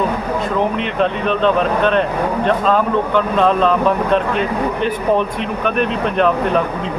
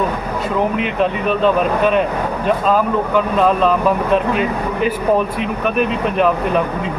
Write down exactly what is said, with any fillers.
ਸ਼੍ਰੋਮਣੀ ਅਕਾਲੀ ਦਲ ਦਾ worker ਹੈ ਜਾਂ ਆਮ ਲੋਕਾਂ ਨੂੰ ਨਾਲ ਲਾਮਬੰਦ ਕਰਕੇ ਇਸ ਪਾਲਿਸੀ ਨੂੰ ਕਦੇ ਵੀ ਪੰਜਾਬ 'ਤੇ ਲਾਗੂ ਨਹੀਂ